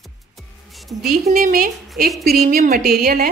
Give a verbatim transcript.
दिखने में एक प्रीमियम मटेरियल है।